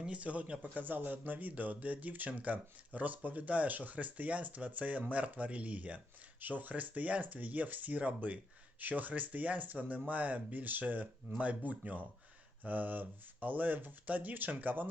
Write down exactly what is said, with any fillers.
Мені сьогодні показали одне відео, де дівчинка розповідає, що християнство – це мертва релігія, що в християнстві є всі раби, що християнство не має більше майбутнього. Але та дівчинка, вона